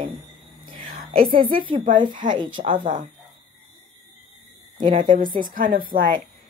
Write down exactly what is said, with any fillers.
It's as if you both hurt each other. You know, there was this kind of like